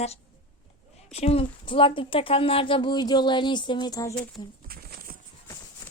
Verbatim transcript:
Şimdi kulaklık takanlar da bu videolarını izlemeyi tercih etmiyorum.